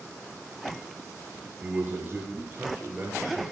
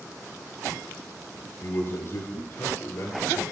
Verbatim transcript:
He was exhibited